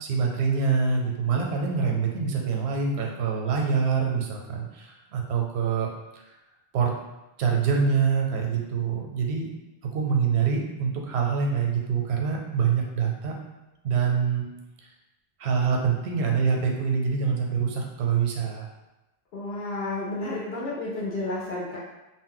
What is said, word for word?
Si baterainya gitu, malah kadang ngerembetnya bisa ke yang lain, kayak ke layar misalkan, atau ke port charger-nya kayak gitu. Jadi aku menghindari untuk hal-hal yang kayak gitu, karena banyak data dan hal-hal penting yang ada di HPku ini, jadi jangan sampai rusak kalau bisa. Wah, menarik banget nih penjelasan, Kak.